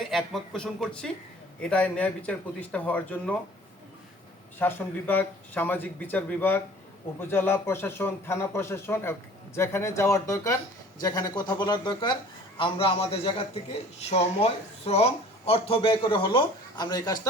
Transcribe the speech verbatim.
একমত পোষণ করছি। এটা ন্যায় বিচার প্রতিষ্ঠা হওয়ার জন্য শাসন বিভাগ, সামাজিক বিচার বিভাগ, উপজেলা প্রশাসন, থানা প্রশাসন, যেখানে যাওয়ার দরকার, যেখানে কথা বলার দরকার, আমরা আমাদের জায়গা থেকে সময়, শ্রম, অর্থ ব্যয় করে হলো আমরা এই কাজটা